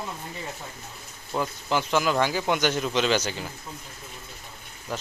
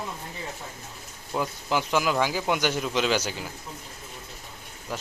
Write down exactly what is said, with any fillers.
পঞ্চান্ন ভাঙে পঞ্চাশের উপরে বেচা কিনা।